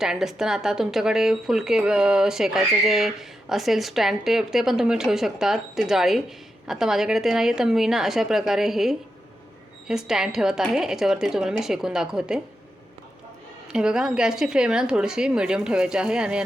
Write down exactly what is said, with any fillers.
Stand असतं ना, आता तुमच्याकडे फुलके शेकायचं जे असेल स्टँड ते ते पण तुम्ही ठेवू शकतात, ती जाळी. आता माझ्याकडे ते नाही आहे तर मी ना अशा प्रकारे हे हे स्टँड ठेवत आहे. याच्यावरती तुम्हाला मी शेकून दाखवते. हे बघा, गॅसची फ्लेम आहे ना थोडीशी मीडियम ठेवायची आहे आणि